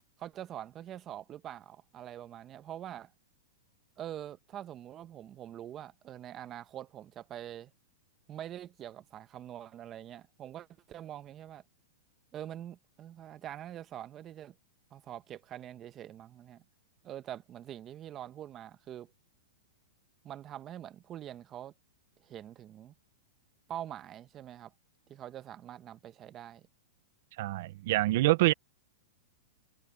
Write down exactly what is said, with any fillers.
เขาจะสอนก็แค่สอบหรือเปล่าอะไรประมาณเนี้ยเพราะว่าเออถ้าสมมุติว่าผมผมรู้ว่าเออในอนาคตผมจะไปไม่ได้เกี่ยวกับสายคำนวณอะไรเงี้ยผมก็จะมองเพียงแค่ว่าเออมันเอออาจารย์น่าจะสอนเพื่อที่จะเอาสอบเก็บคะแนนเฉยๆมั้งเนี่ยเออแต่เหมือนสิ่งที่พี่รอนพูดมาคือมันทำให้เหมือนผู้เรียนเขาเห็นถึงเป้าหมายใช่ไหมครับที่เขาจะสามารถนำไปใช้ได้ใช่อย่างยกตัวอย่าง